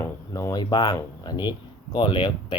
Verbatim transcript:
น้อยบ้างอันนี้ก็แล้วแต่